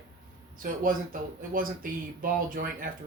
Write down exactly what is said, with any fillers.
So it wasn't the it wasn't the ball joint after